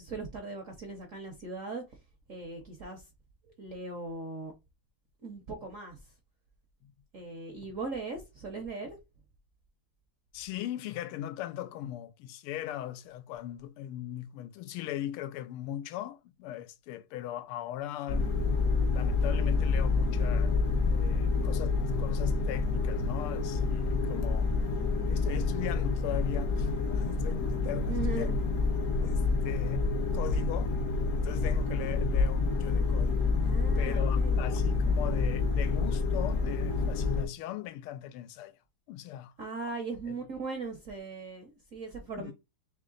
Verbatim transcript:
Suelo estar de vacaciones acá en la ciudad, eh, quizás leo un poco más. Eh, ¿y vos lees? ¿Solés leer? Sí, fíjate, no tanto como quisiera, o sea, cuando en mi juventud sí leí creo que mucho, este, pero ahora lamentablemente leo muchas eh, cosas, cosas técnicas, ¿no? Así como estoy estudiando todavía, estoy eterno Ujú. estudiando este, código, entonces tengo que leer, leo mucho de código, Ah, pero ok. así como de, de gusto, de fascinación, me encanta el ensayo, o sea... Ay, es muy bueno ese, sí, ese formato.